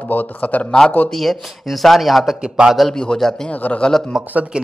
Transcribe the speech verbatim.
बहुत ख़तरनाक होती है। इंसान यहाँ तक कि पागल भी हो जाते हैं अगर गलत मकसद के लिए